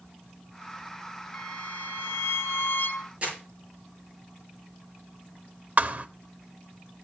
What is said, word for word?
(no speech)